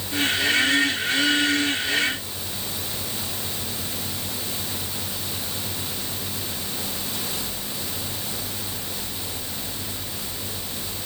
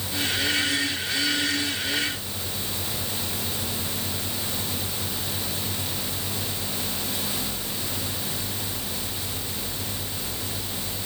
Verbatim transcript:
(no speech)